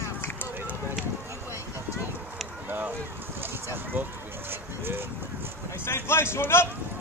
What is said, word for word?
No. Hey, same place, short up.